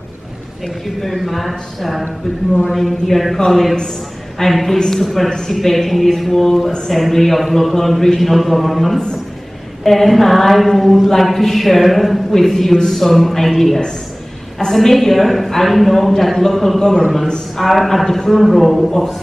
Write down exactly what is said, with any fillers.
Thank you very much. Uh, good morning, dear colleagues. I am pleased to participate in this World Assembly of Local and Regional Governments, and I would like to share with you some ideas. As a mayor, I know that local governments are at the front row of